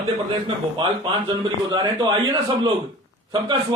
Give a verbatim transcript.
मध्य प्रदेश में भोपाल पांच जनवरी को जा रहे हैं, तो आइए ना सब लोग, सबका